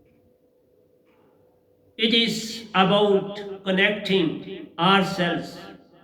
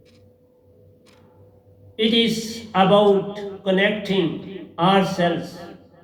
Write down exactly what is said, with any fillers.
It is about connecting ourselves